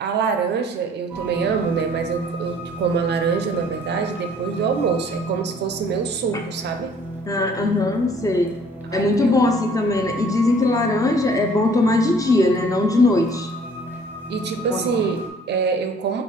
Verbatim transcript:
A laranja, eu também amo, né? Mas eu, eu como a laranja, na verdade, depois do almoço. É como se fosse meu suco, sabe? Ah, aham, sei. É muito bom assim também, né? E dizem que laranja é bom tomar de dia, né? Não de noite. E tipo assim, é, eu como